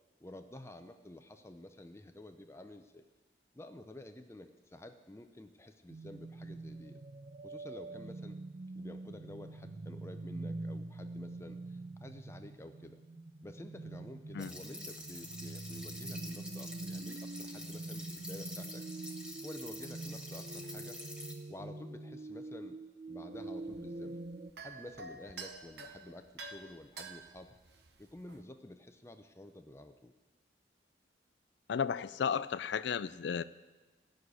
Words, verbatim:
وردّها على النقد اللي حصل مثلًا ليها دوّة بيبقى عامل إزاي؟ لأ، ما طبيعي جدًا إنّك ساعات ممكن تحس بالذنب بحاجة زي ديّة، خصوصًا لو كان مثلًا اللي بينقدك دوّة حد كان قريب منّك أو حد مثلًا عزيز عليك أو كده. بس أنت في العموم كده إمم. هو مين اللي بي بي بيوجه لك النقد أكتر؟ يعني مين أكتر حد مثلًا في الدايرة بتاعتك هو اللي بيوجه لك النقد أكتر حاجة، وعلى طول بتحس مثلًا بعدها على طول بالذنب؟ حد مثلًا من أهلك والّا حد معاك في الشغل والّا حد من أصحابك؟ بيكون مين بالضبط بتحس بعده الشعور ده بيبقى على طول؟ أنا باحسّها أكتر حاجة بالذ